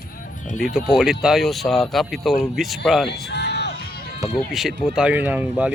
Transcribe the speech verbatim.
Nandito po ulit tayo sa Capitol Beach Front. Mag-officiate po tayo ng bali